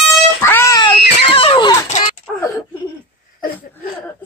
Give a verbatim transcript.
Oh, no!